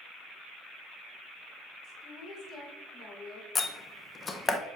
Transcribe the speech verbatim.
Screw his gun. Now we'll